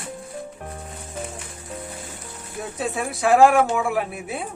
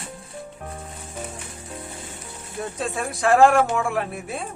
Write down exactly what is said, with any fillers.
ఇది వచ్చేసరికి షరారా మోడల్ అనేది